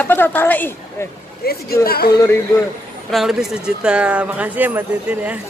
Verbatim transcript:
Apa totalnya ih? Eh, sejuta. Sepuluh ribu, kurang lebih sejuta. Makasih ya Mbak Titin ya.